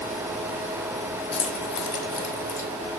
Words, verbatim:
(no speech)